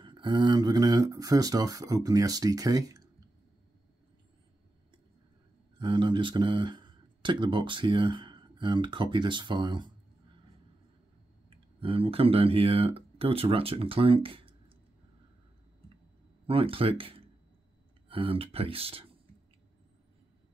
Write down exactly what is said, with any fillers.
And we're going to first off open the S D K, and I'm just going to tick the box here and copy this file. And we'll come down here, go to Ratchet and Clank, right click and paste.